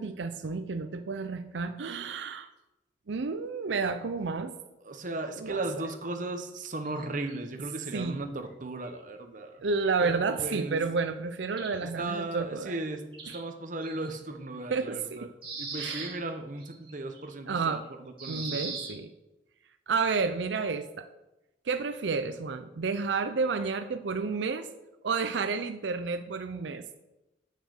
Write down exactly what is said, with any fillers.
picazón y que no te puedas rascar, mm, me da como más. O sea, es que No las dos sé. cosas son horribles. Yo creo que serían una Sí, tortura, la verdad. la Pero verdad sí, pero pues bueno, prefiero lo de las ganas de está, sí, estornudar. es- está más pasable lo de estornudar, la verdad. Sí. Y pues sí, mira, un setenta y dos por ciento está de Ah, acuerdo con ¿ves? nosotros. Sí. A ver, mira esta. ¿Qué prefieres, Juan? ¿Dejar de bañarte por un mes o dejar el internet por un mes?